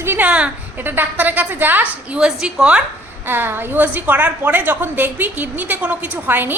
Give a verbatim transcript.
না, এটা ডাক্তারের কাছে যাস, ইউএসজি কর, ইউএসজি করার পরে যখন দেখবি কিডনিতে কোনো কিছু হয়নি